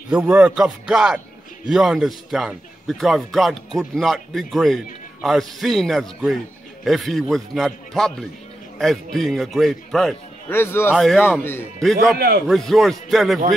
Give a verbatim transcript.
the work of God, you understand? Because God could not be great or seen as great if he was not published as being a great person. Resource I am. Big up Resource Television.